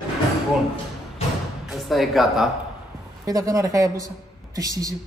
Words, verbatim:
Bun. Asta e gata. Păi dacă nu are Hayabusa, tu știi